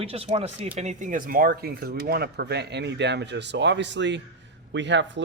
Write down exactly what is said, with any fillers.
We just want to see if anything is marking because we want to prevent any damages. So obviously we have fluid